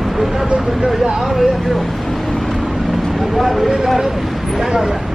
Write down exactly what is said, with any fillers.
Ya, ahora ya quiero.